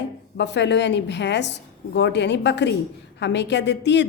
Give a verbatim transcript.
Buffalo यानी भैंस, गोट यानी बकरी हमें क्या देती है?